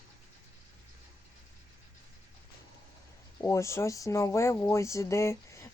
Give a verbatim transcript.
О, щось нове в Озі, де